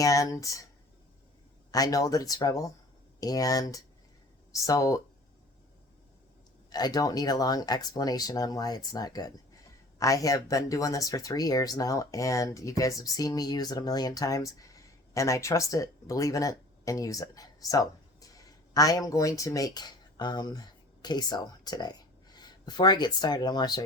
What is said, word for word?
And I know that it's Rebel. And so I don't need a long explanation on why it's not good. I have been doing this for three years now, and you guys have seen me use it a million times, and I trust it, believe in it, and use it. So I am going to make um, queso today. Before I get started, I want to show you